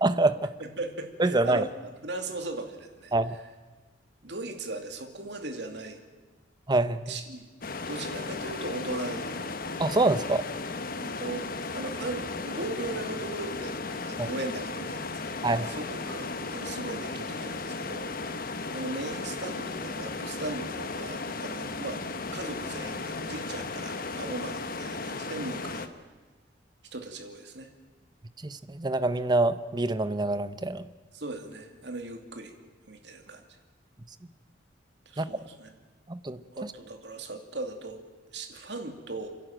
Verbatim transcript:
ですよね。フランスもそうかもしれないですね。はい。ドイツはね、そこまでじゃないはい。し、どちらかというと大人に、あ、そうなんですか。と、あの、ある欧米のところってはい。モレンダとかあるじゃないですか。はい。そこがすごいできてきてるんですけど、あのメインスタンド、ダブルスタンドは、あの、まあ、家族全員がおじいちゃんから青がみたいな感じで向かう人たちが多いですね。めっちゃいいっすね。じゃあなんかみんなビール飲みながらみたいな。そうですね。あの、ゆっくりみたいな感じ。なんか、そうですね。あと、確かあとだからサッカーだとファンと